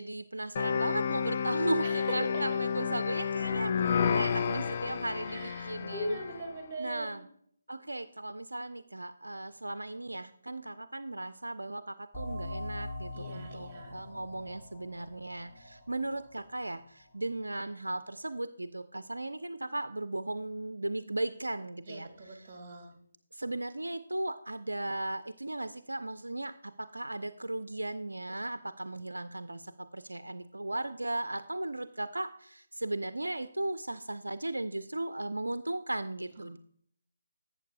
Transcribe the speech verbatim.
Jadi penasaran banget mau bertamu balik gitu sama iya benar-benar. Nah, oke okay, kalau misalnya nih kak, uh, selama ini ya kan kakak kan merasa bahwa kakak tuh nggak enak gitu Iya untuk iya. uh, ngomong yang sebenarnya. Menurut kakak ya, dengan hal tersebut gitu, kasarnya ini kan kakak berbohong demi kebaikan gitu Iya ya. betul betul. Sebenarnya itu ada itunya nggak sih Kak? Maksudnya apakah ada kerugiannya? Apakah menghilangkan rasa kepercayaan di keluarga? Atau menurut Kakak sebenarnya itu sah-sah saja dan justru eh, menguntungkan gitu?